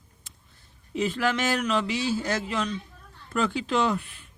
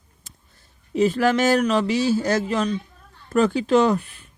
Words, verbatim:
ইসলামের নবী একজন প্রকৃত